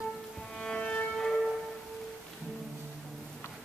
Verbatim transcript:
(no speech)